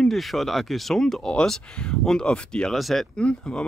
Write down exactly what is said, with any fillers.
Das schaut auch gesund aus und auf der Seite, wenn